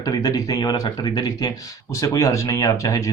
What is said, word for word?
factor इधर लिखते हैं, ये वाला फैक्टर इधर लिखते हैं, उससे कोई हर्ज नहीं है, आप चाहे